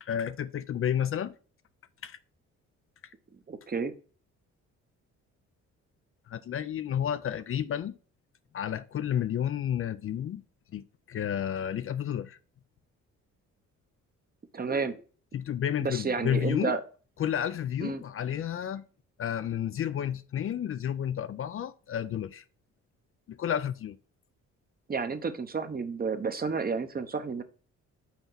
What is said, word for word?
آه، اكتب تكتب باي مثلا. اوكي، هتلاقي ان هو تقريبا على كل مليون فيو ليك آه، ليك ألف دولار. تمام. تيك توك بيمنت بس يعني فيو انت كل ألف فيو مم. عليها آه، من صفر فاصلة اتنين ل صفر فاصلة أربعة آه، دولار لكل ألف فيو. يعني انت تنصحني ب... بس انا يعني انت تنصحني ان